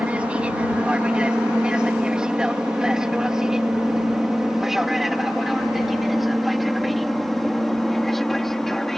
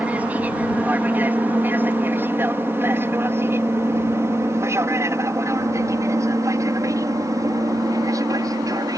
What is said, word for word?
is needed. Hardway good. Intercept every seatbelt. Left, door left seated. We're short right at about one hour and fifty minutes of flight time remaining. And that's your place. Car